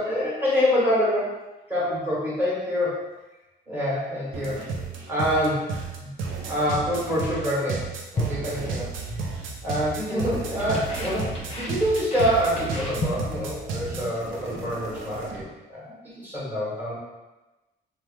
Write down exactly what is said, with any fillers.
Kanya yung magkakaroon. Cup of coffee. Thank you. Yeah, thank you. And, uh, food for sugar. Okay, thank you. Uh, did you know, uh, you know, did you notice the article about, you know, there's a local farmer's market? Uh, I think it's on downtown.